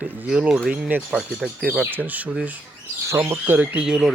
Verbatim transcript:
yellow ringneck পাখি দেখতে পাচ্ছেন, সুদীর চমৎকার একটি ইয়েলো